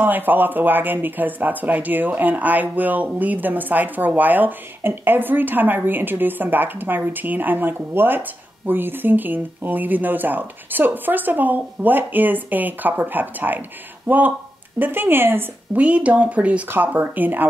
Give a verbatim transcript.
I fall off the wagon because that's what I do, and I will leave them aside for a while. And every time I reintroduce them back into my routine, I'm like, what were you thinking leaving those out? So first of all, what is a copper peptide? Well, the thing is, we don't produce copper in our